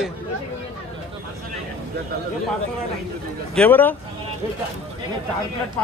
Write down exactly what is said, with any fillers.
घे बरं.